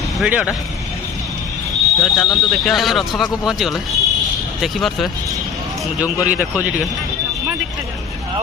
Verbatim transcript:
ভিডিওটা তো ଚାଲନ୍ତୁ ଦେଖିବା ଆମେ ରଥ ପାଖକୁ ପହଞ୍ଚିଗଲେ ଦେଖିପାରୁଥିବେ ମୁଁ ଜୁମ୍ କରିକି ଦେଖାଉଛି ଟିକେ